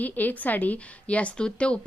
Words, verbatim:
ही एक साडी या स्तुत्य